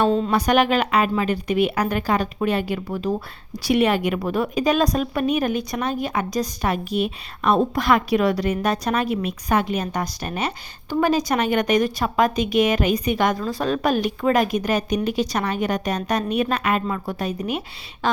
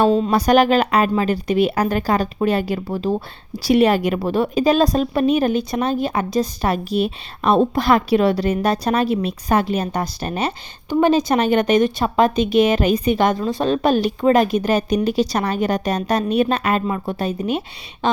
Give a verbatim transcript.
ನಾವು ಮಸಾಲೆಗಳು ಆ್ಯಡ್ ಮಾಡಿರ್ತೀವಿ, ಅಂದರೆ ಖಾರದ ಪುಡಿ ಆಗಿರ್ಬೋದು, ಚಿಲ್ಲಿ ಆಗಿರ್ಬೋದು, ಇದೆಲ್ಲ ಸ್ವಲ್ಪ ನೀರಲ್ಲಿ ಚೆನ್ನಾಗಿ ಅಡ್ಜಸ್ಟ್ ಆಗಿ ಉಪ್ಪು ಹಾಕಿರೋದ್ರಿಂದ ಚೆನ್ನಾಗಿ ಮಿಕ್ಸ್ ಆಗಲಿ ಅಂತ ಅಷ್ಟೇ. ತುಂಬಾ ಚೆನ್ನಾಗಿರುತ್ತೆ ಇದು. ಚಪಾತಿಗೆ ರೈಸಿಗಾದ್ರೂ ಸ್ವಲ್ಪ ಲಿಕ್ವಿಡ್ ಆಗಿದ್ದರೆ ತಿನ್ನಲಿಕ್ಕೆ ಚೆನ್ನಾಗಿರುತ್ತೆ ಅಂತ ನೀರನ್ನ ಆ್ಯಡ್ ಮಾಡ್ಕೋತಾ ಇದ್ದೀನಿ.